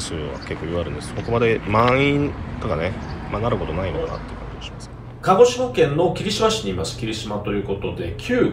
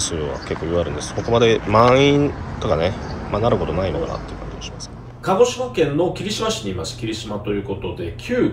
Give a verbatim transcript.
は結構言われるんです。ここまで満員とかね、まあ、なることないのかなっていう感じがします。鹿児島県の霧島市にいます。霧島ということで、旧